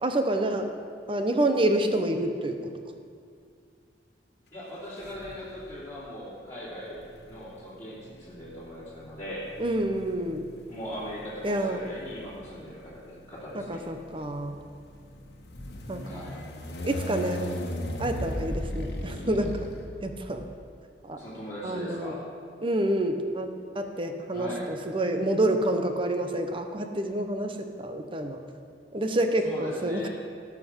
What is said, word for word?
あ、そうか、じゃあ、あ、日本にいる人もいるということか。いや、私が連絡取ってるのはもう海外の、その現地に住んでる友達なので、うんうんもうアメリカとうん。いや、かオーストラリアに今も住んでる方で方ですね。そっかそっか。なんか、はい。いつかね、会えたらいいですね。なんか、やっぱ、あ、その友達あの、ですか？うんうん、あ、会って話すとはい。すごい戻る感覚ありませんか？あ、こうやって自分話してたみたいな。私は結そう構そういうのが、ですね。